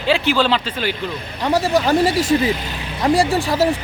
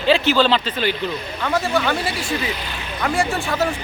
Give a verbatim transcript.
এর কি বলে মারতেছিল ইটগুলো? আমাদের আমি নাকি শিবির, আমি একজন সাধারণ